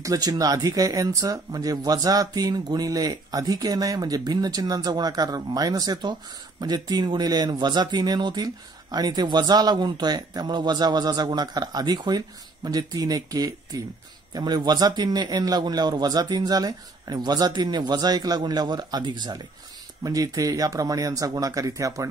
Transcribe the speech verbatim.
इथलं चिन्ह अधिक आहे एनचं, म्हणजे वजा तीन गुणिले अधिक एन आहे, म्हणजे भिन्न चिन्हांचा गुणाकार मायनस येतो, म्हणजे तीन गुणिले एन वजा तीन एन होतील, आणि ते वजाला गुणतोय त्यामुळे वजा वजाचा गुणाकार अधिक होईल, म्हणजे तीन एक्के तीन. त्यामुळे वजा तीनने एन ला गुणल्यावर वजा तीन झाले, आणि वजा तीनने वजा एक ला गुणल्यावर अधिक झाले. म्हणजे इथे याप्रमाणे यांचा गुणाकार इथे आपण